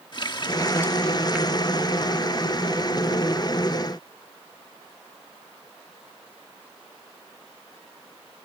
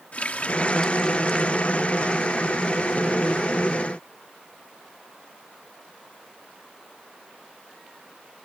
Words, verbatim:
(no speech)